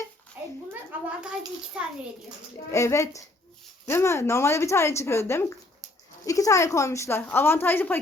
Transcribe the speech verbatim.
Bunlar avantajlı iki tane veriyor. Evet. Değil mi? Normalde bir tane çıkıyor değil mi? İki tane koymuşlar. Avantajlı paket.